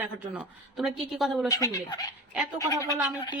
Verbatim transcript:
রাখার জন্য। তোমরা কি কি কথা বলো শুনবে, এত কথা বলো, আমি কি